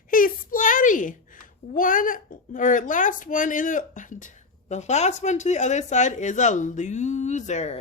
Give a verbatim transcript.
Hey, Splatty! One, or last one in the, the last one to the other side is a loser.